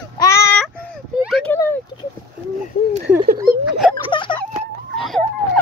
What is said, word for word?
Ah,